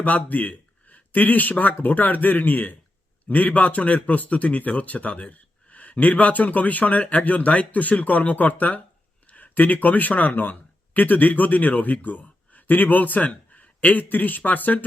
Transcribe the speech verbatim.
বাদ দিয়ে তিরিশ ভাগ ভোটারদের নিয়ে নির্বাচনের প্রস্তুতি নিতে হচ্ছে তাদের। নির্বাচন কমিশনের একজন দায়িত্বশীল কর্মকর্তা, তিনি কমিশনার নন কিন্তু দীর্ঘদিনের অভিজ্ঞ, তিনি বলছেন এই তিরিশ পার্সেন্ট